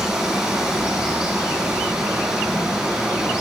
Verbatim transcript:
(no speech)